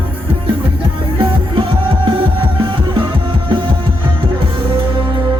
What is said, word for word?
(no speech)